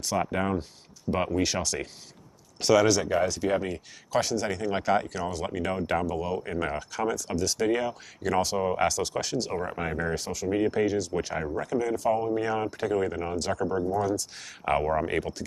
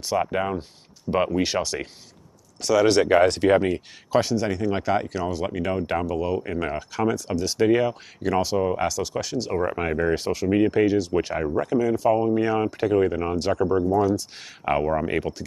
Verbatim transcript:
slapped down, but we shall see. So that is it, guys. If you have any questions, anything like that, you can always let me know down below in the comments of this video. You can also ask those questions over at my various social media pages, which I recommend following me on, particularly the non-Zuckerberg ones, uh, where I'm able to